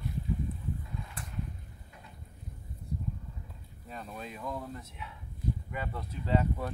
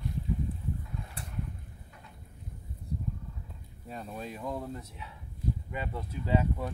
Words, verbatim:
Yeah, and the way you hold them is you grab those two back ones.